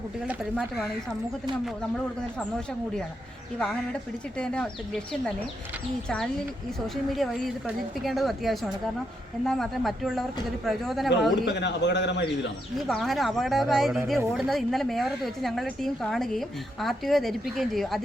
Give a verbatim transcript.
കുട്ടികളുടെ പെരുമാറ്റമാണ് ഈ സമൂഹത്തിന് നമ്മൾ നമ്മൾ കൊടുക്കുന്ന ഒരു സന്തോഷം കൂടിയാണ്. ഈ വാഹനയുടെ പിടിച്ചിട്ടതിൻ്റെ ലക്ഷ്യം തന്നെ ഈ ചാനലിൽ ഈ സോഷ്യൽ മീഡിയ വഴി ഇത് പ്രചരിപ്പിക്കേണ്ടതും അത്യാവശ്യമാണ്. കാരണം എന്നാൽ മാത്രമേ മറ്റുള്ളവർക്ക് ഇതൊരു പ്രചോദനമാവുകയും ഈ വാഹനം അപകടകരമായ രീതിയിൽ ഓടുന്നത് ഇന്നലെ മേവറത്ത് വെച്ച് ഞങ്ങളുടെ ടീം കാണുകയും ആർ ടി ഒ ധരിപ്പിക്കുകയും ചെയ്യും.